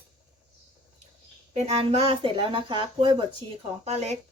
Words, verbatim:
เป็นอันว่าเสร็จแล้วนะคะกล้วยบดชีของป้าเล็ก